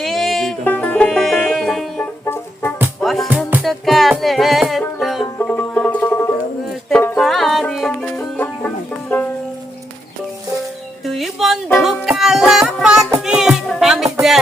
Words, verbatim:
বসন্তকালে তো বলতে পারিনি তুই বন্ধু কালা পাখি আমি